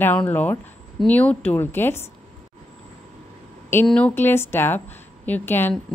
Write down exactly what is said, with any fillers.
download new toolkits. In Nucleus tab, you can